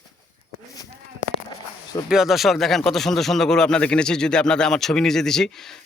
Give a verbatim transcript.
তো প্রিয় দর্শক দেখেন কত সুন্দর সুন্দর গরু আপনাদের কিনেছি। যদি আপনাদের আমার ছবি নিজে দিছি